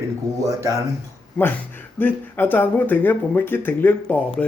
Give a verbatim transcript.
เป็นครูอาจารย์ไม่นี่อาจารย์พูดถึงเนี่ยผมไม่คิดถึงเรื่องปอบเลย